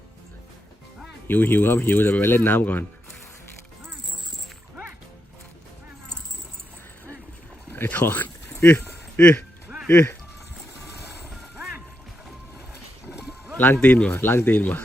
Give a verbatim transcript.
หิวหิวครับหิวแต่ไปเล่นน้ำก่อนไอ้ทองอื้ออื้ออื้อล้างตีนบ่ล้างตีนบ่